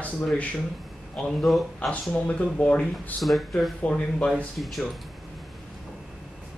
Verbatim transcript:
acceleration on the astronomical body selected for him by his teacher.